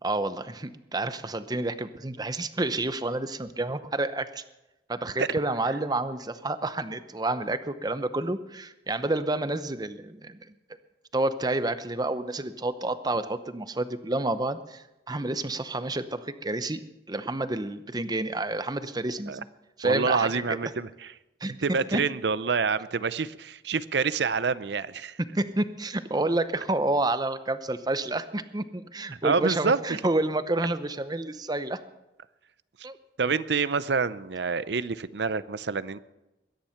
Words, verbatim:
اه والله انت عارف فصلتني ضحك، بس انت عايز تسوي شيف وانا لسه متجمع حرق اكل. فتخيل كده يا معلم عامل صفحه على النت واعمل اكل والكلام ده كله. يعني بدل بقى ما انزل ال- ال- ال- المحتوى بتاعي باكل بقى، والناس اللي بتقعد تقطع وتحط المواصفات دي كلها مع بعض، اعمل اسم الصفحه ماشي الطبخ الكارثي لمحمد البتنجاني، آه، محمد الفارسي مثلا. فاهم والله حاجه العظيم يا عم كده. تبقى تبقى ترند والله يا عم، تبقى شيف شيف كارثي عالمي يعني. اقول لك هو على الكبسه الفاشله اه والبشاميل بالظبط كده. والمكرونه البشاميل السايله. طب انت ايه مثلا، ايه اللي في دماغك مثلا